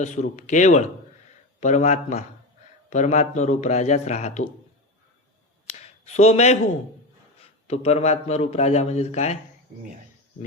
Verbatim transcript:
स्वरूप केवळ परमात्मा, परमात्मा रूप राजाच राहतो. सो मैं हूँ, तो परमात्मा रूप राजा म्हणजे काय? मी आहे.